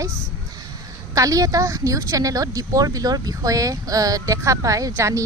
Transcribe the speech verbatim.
কালি এটা নিউজ চেনেলত দীপৰ বিলৰ বিষয়ে দেখা পাই জানি